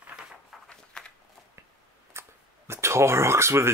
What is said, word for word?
The Taurox with a